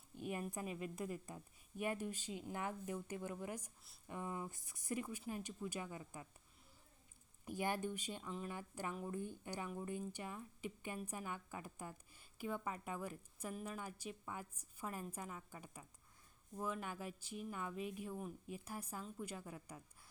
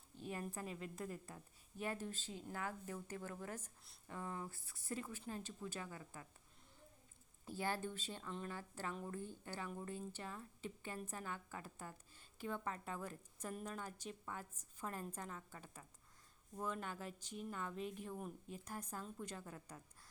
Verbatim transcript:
यांचा नैवेद्य देतात. या दिवशी नाग देवतेबरोबरच श्रीकृष्णांची पूजा करतात. या दिवशी अंगणात रांगोळी रांगोळींच्या टिपक्यांचा नाग काढतात किंवा पाटावर चंदनाचे पाच फण्यांचा नाग काढतात व नागाची नावे घेऊन यथासांग पूजा करतात.